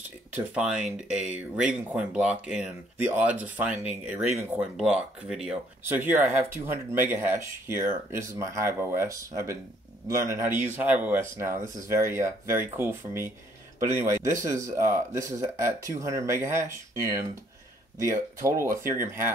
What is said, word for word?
to find a Ravencoin block and the odds of finding a Ravencoin block video. So here I have two hundred mega hash here. This is my Hive O S. I've been learning how to use Hive O S now. This is very uh, very cool for me. But anyway, this is uh, this is at two hundred mega hash, and the uh, total Ethereum hash